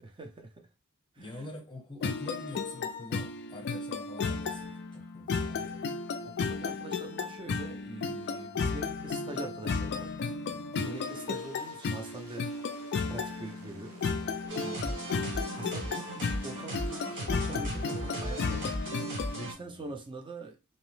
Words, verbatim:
Genel olarak okul, okula gidiyor musun? Okulda arkadaşlar falan mısın? Okuldaki arkadaşlarımla şöyle, bizim staj arkadaşlar var. Genellikle staj olduğumuz için hastanede pratik bölüm veriyor. Beşten sonrasında da